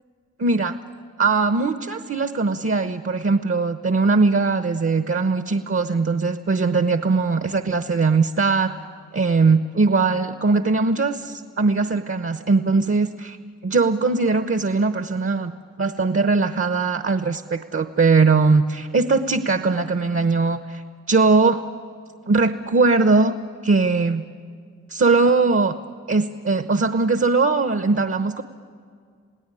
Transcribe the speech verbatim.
Mira, a muchas sí las conocía y, por ejemplo, tenía una amiga desde que eran muy chicos, entonces pues yo entendía como esa clase de amistad, em, igual como que tenía muchas amigas cercanas, entonces yo considero que soy una persona bastante relajada al respecto, pero esta chica con la que me engañó, yo recuerdo que solo, es, eh, o sea, como que solo entablamos